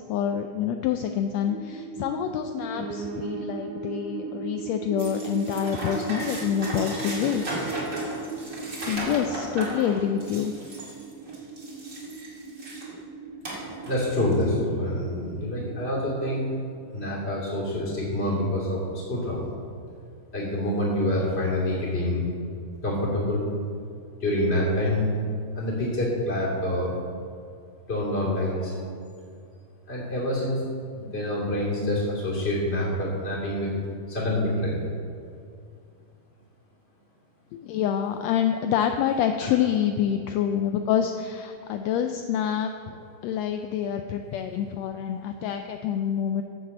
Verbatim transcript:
for you know two seconds, and somehow those naps feel like they reset your entire personality in a positive way. Yes, totally agree with you. That's true. That's true. And like I also think nap have social stigma because of school trauma. Like the moment you are finally getting comfortable during nap time, and the teacher clapped or turned on lights, and ever since then our brains just associate nap napping with sudden betrayal. Yeah, and that might actually be true, you know, because adults nap like they are preparing for an attack at any moment.